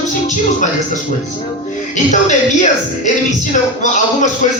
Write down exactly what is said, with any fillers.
sentir mais essas coisas. Então Neemias, ele me ensina algumas coisas